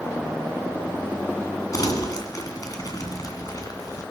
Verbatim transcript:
(no speech)